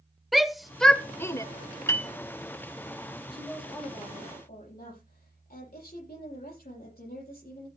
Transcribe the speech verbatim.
Mister Peanut. She knows all about it, or enough. And if she'd been in the restaurant at dinner this evening,